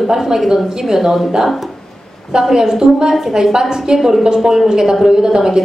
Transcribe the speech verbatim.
Υπάρχει μακεδονική μειονότητα, θα χρειαστούμε και θα υπάρξει και εμπορικός πόλεμος για τα προϊόντα τα μακεδονικά.